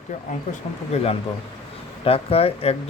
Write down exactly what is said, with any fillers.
অঙ্ক সম্পর্কে জানবো। টাকায় এক